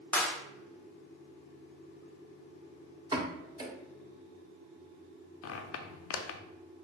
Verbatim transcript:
(no speech)